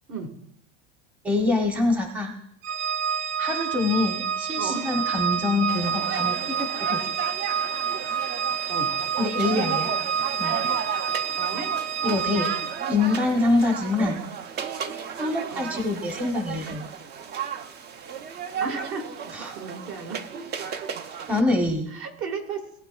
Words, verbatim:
음. 에이아이 상사가 하루 종일 실시간 감정 분석하는 피드백을 줘. 근데 에이아이야. 이거 되게 인간 상사지만 행복할수록 내 생각이 들어. 나는 A.